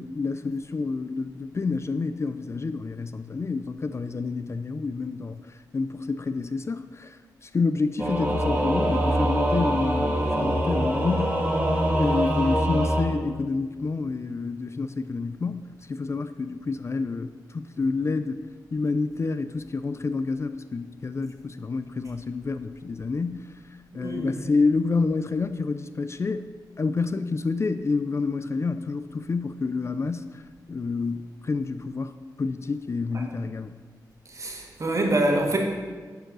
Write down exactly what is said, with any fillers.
la solution euh, de, de paix n'a jamais été envisagée dans les récentes années, en tout cas dans les années Netanyahou et même, dans, même pour ses prédécesseurs, puisque l'objectif était tout simplement de faire monter un, de financer économiquement et euh, de financer économiquement. Parce qu'il faut savoir que du coup Israël, euh, toute l'aide humanitaire et tout ce qui est rentré dans Gaza, parce que Gaza du coup c'est vraiment une prison à ciel ouvert depuis des années, euh, oui. bah, c'est le gouvernement israélien qui redispatchait aux personnes qui le souhaitaient. Et le gouvernement israélien a toujours tout fait pour que le Hamas euh, prenne du pouvoir politique et militaire également. Oui, bah, en fait,